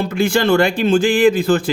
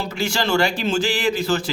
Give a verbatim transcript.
Competition हो रहा है कि मुझे ये रिसोर्स चाहिए।